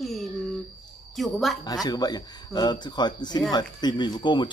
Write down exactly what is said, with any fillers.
thì chưa có bệnh. À, chưa có bệnh à? Ừ. À, hỏi, xin hỏi tỉ mỉ của cô một